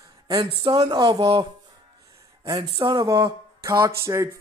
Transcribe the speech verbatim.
and son of a, and son of a cock-shaped